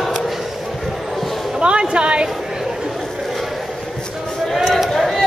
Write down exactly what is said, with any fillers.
Come on, Ty.